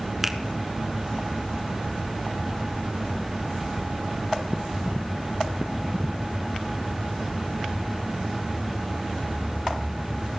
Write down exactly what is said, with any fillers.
(no speech)